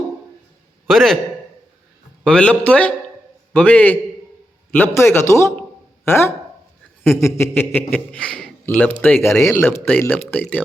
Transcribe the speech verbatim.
होय रे बबे, लपतोय बबे, लपतोय का तू? हां लपतोय का रे? लपतोय लपतोय ते